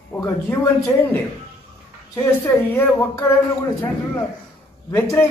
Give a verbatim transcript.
ఒక జీవోని చేయండి, చేస్తే ఏ ఒక్కరైనా కూడా సెంటర్లో వ్యతిరేక